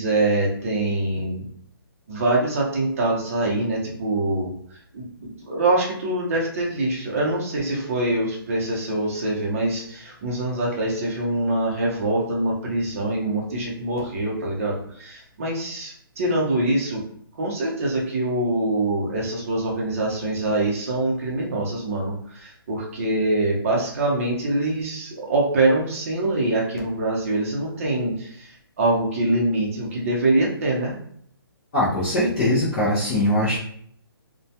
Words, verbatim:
É, tem vários atentados aí, né? Tipo, eu acho que tu deve ter visto. Eu não sei se foi o P C C ou o C V, mas uns anos atrás teve uma revolta numa prisão e um monte de gente morreu, tá ligado? Mas tirando isso, com certeza que o, essas duas organizações aí são criminosas, mano. Porque basicamente eles operam sem lei aqui no Brasil. Eles não têm algo que limite o que deveria ter, né? Ah, com certeza, cara. Assim, eu acho.